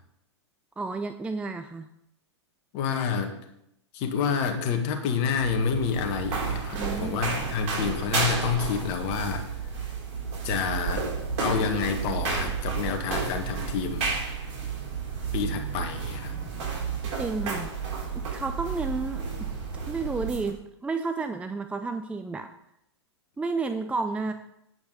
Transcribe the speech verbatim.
อ๋อยังยังไงอะคะว่าคิดว่าคือถ้าปีหน้ายังไม่มีอะไรเนี่ยอืผมว่ามทางทีมเขาน่าจะต้องคิดแล้วว่าจะเอายังไงต่อกับแนวทางการทำทีมปีถัดไปครับจริงค่ะเขาต้องเน้นไม่รู้ดิไม่เข้าใจเหมือนกันทำไมเขาทำทีมแบบไม่เน้นกองหน้า